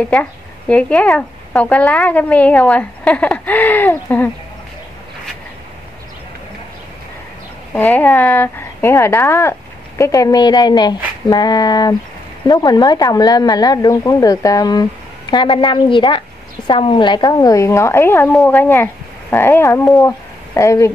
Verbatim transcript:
Chắc vậy ghét không? Còn cái lá cái mi không à. Nghĩa, nghĩa hồi đó cái cây mi đây nè, mà lúc mình mới trồng lên mà nó cũng được um, hai ba năm gì đó, xong lại có người ngỏ ý hỏi mua cả nhà, ngỏ ý hỏi mua, tại vì